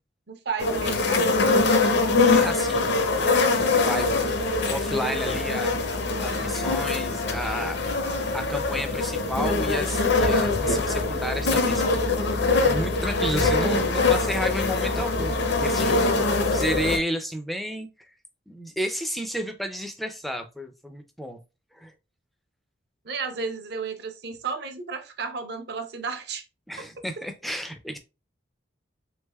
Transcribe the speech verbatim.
No Fiverr mesmo. Assim, Fiverr, offline ali, a, as missões, a, a campanha principal e as, e as missões secundárias também são muito tranquilas. Assim, não, não passei raiva em momento algum esse jogo. Zerei ele assim bem. Esse sim serviu para desestressar, foi, foi muito bom. E às vezes eu entro assim só mesmo para ficar rodando pela cidade.